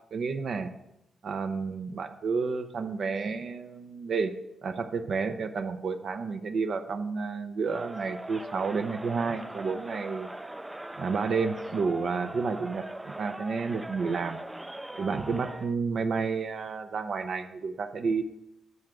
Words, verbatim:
Tôi nghĩ thế này, à, bạn cứ săn vé đi, à, sắp xếp vé theo tầm khoảng cuối tháng mình sẽ đi vào trong à, giữa ngày thứ sáu đến ngày thứ hai, có bốn ngày à, ba đêm, đủ là thứ bảy chủ nhật chúng ta sẽ được nghỉ làm. Thì bạn cứ bắt máy bay à, ra ngoài này thì chúng ta sẽ đi